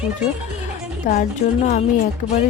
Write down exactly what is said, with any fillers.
পুজো, তার জন্য আমি একেবারে